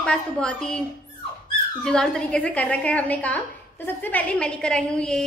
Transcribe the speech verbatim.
पास तो बहुत ही जुगाड़ू तरीके से कर रखा है हमने काम। तो सबसे पहले मैं लेकर आई हूँ ये